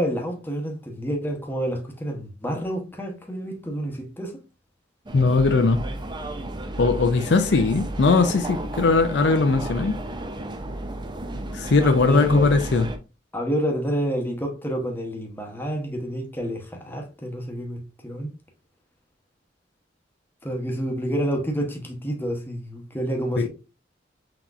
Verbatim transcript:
El auto yo no entendía, eran como de las cuestiones más rebuscadas que había visto. ¿Tú no hiciste eso? No, creo que no. O, o quizás sí. No, sí, sí, creo ahora que lo mencioné. Sí, recuerdo Había algo como, parecido. había una tener en el helicóptero con el imán y que tenías que alejarte, no sé qué cuestión. Para que se duplicara el autito chiquitito, así, que valía como, Oye,